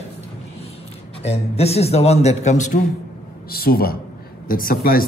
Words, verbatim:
And this is the one that comes to Suva, that supplies